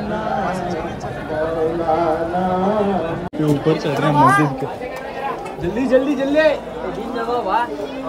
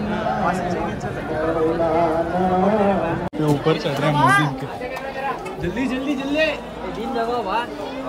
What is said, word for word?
ऊपर चढ़ रहे हैं मस्जिद के। जल्दी जल्दी जल्दी।